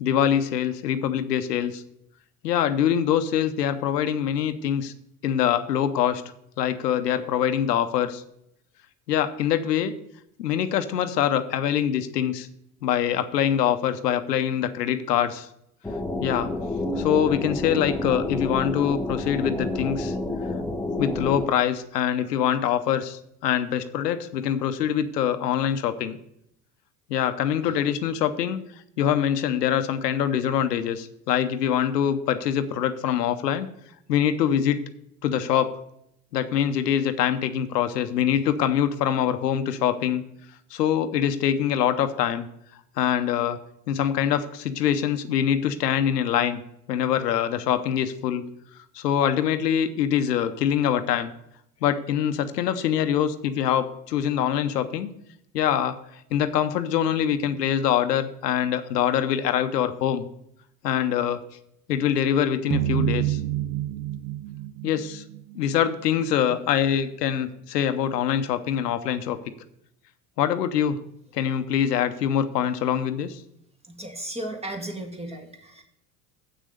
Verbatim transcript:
Diwali sales, Republic Day sales. Yeah, during those sales, they are providing many things in the low cost, like uh, they are providing the offers. Yeah, in that way, many customers are availing these things by applying the offers, by applying the credit cards. Yeah, so we can say like uh, if you want to proceed with the things with low price and if you want offers and best products, we can proceed with uh, online shopping. Yeah, coming to traditional shopping, you have mentioned there are some kind of disadvantages. Like if you want to purchase a product from offline, we need to visit to the shop. That means it is a time taking process. We need to commute from our home to shopping. So it is taking a lot of time. And uh, in some kind of situations, we need to stand in a line whenever uh, the shopping is full. So ultimately, it is uh, killing our time. But in such kind of scenarios, if you have chosen the online shopping, yeah, in the comfort zone only we can place the order and the order will arrive to our home and uh, it will deliver within a few days. Yes, these are things uh, I can say about online shopping and offline shopping. What about you? Can you please add few more points along with this? Yes, you're absolutely right.